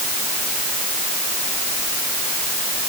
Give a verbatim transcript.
(no speech)